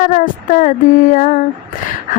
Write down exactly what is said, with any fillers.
রাস্তা দিয়া